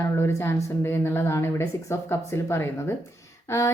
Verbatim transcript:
ഒരു ചാൻസ് ഉണ്ട് എന്നുള്ളതാണ് ഇവിടെ സിക്സ് ഓഫ് കപ്സിൽ പറയുന്നത്.